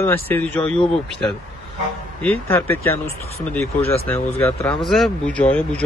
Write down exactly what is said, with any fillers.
mana shu yerda joyi yo'q bo'lib ketadi. E tarpetganning ust qismidagi kojasini ham o'zgartiramiz. Bu joyi bu